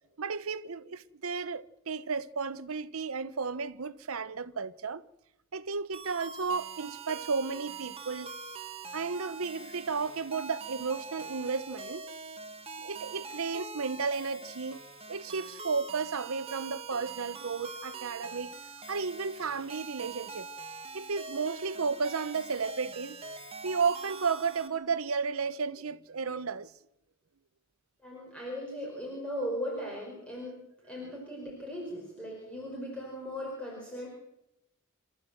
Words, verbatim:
But if, if, if they take responsibility and form a good fandom culture, I think it also inspires so many people. And uh, we, if we talk about the emotional investment, it, it drains mental energy. It shifts focus away from the personal growth, academic, or even family relationship. If we mostly focus on the celebrities, we often forget about the real relationships around us. And I will say in the overtime, em- empathy decreases. Like youth become more concerned